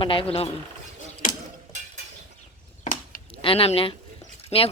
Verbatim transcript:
บันไดพี่น้องอันนั้นเนี่ย